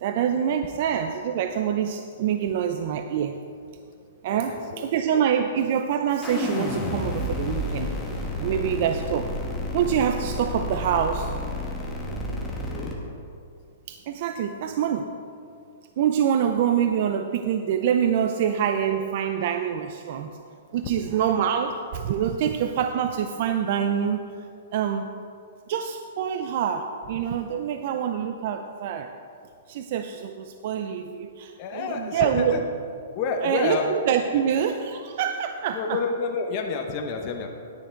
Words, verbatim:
That doesn't make sense. It's just like somebody's making noise in my ear. Eh? Okay, so now if, if your partner says she wants to come over for the weekend, maybe you guys talk. Don't you have to stock up the house? Exactly, that's money. Won't you want to go maybe on a picnic date? Let me know, say high-end fine dining restaurants, which is normal. You know, take your partner to fine dining. Um, just spoil her. You know, don't make her want to look outside. She said she's supposed to spoil you. If you yeah, yeah, well, well, well, look at you. Hear me out, hear me out, hear me out.